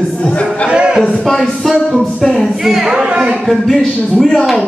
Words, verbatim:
Despite circumstances and conditions, we all